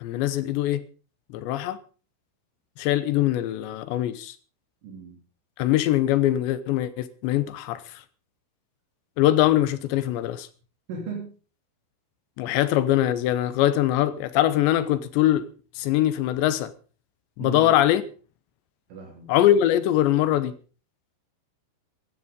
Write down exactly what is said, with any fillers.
قام منزل ايده ايه بالراحه، شايل ايده من القميص، مم. قام مشي من جنبي من غير ما يف- ما ينطق حرف. الواد ده عمري ما شفته تاني في المدرسه. وحياة ربنا يا زياد، انا لغايه النهارده يعني تعرف ان انا كنت طول سنيني في المدرسه بدور مم. عليه، يا لهوي. عمري ما لقيته غير المره دي.